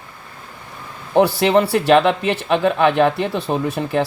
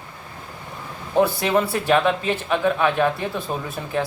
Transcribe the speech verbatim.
और सेवन से ज़्यादा पीएच अगर आ जाती है तो सॉल्यूशन कैसा